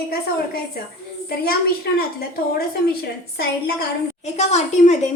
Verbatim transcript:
कसं ओळखायचं तर या मिश्रणातलं थोडंसं मिश्रण साईडला काढून एका वाटीमध्ये